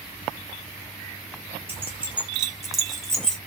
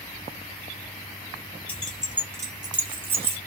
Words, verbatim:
(no speech)